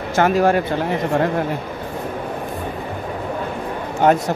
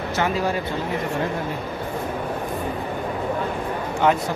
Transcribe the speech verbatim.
चांद दीवार चलेंगे से भरे पहले आज सब